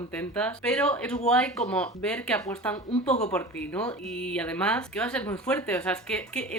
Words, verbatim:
contentas, pero es guay como ver que apuestan un poco por ti, ¿no? Y además que va a ser muy fuerte, o sea, es que, que